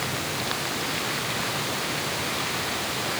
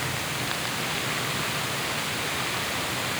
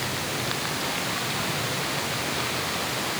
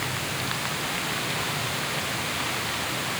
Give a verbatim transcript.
(no speech)